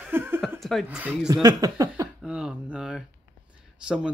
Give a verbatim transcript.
Don't tease them. Oh no. Someone